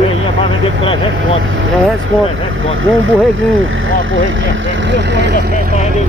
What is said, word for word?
Berrinha pra vender trezentos contos. trezentos contos. trezentos contos. Tem um borreguinho. Uma borreguinha. Tem duas borregas pra vender.